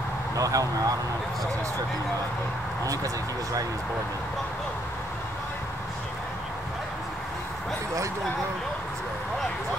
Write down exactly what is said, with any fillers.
No helmet. I don't know if he's like, stripping or not, but only because he was riding his board. How you doing, bro?